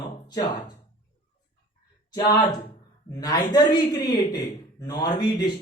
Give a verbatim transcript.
of charge. Charge neither be created nor be destroyed